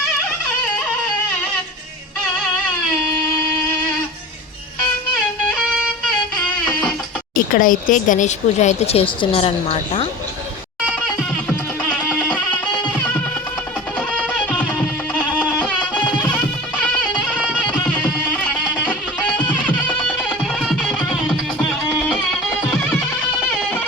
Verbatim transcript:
ఇక్కడైతే గణేష్ పూజ అయితే చేస్తున్నారన్నమాట.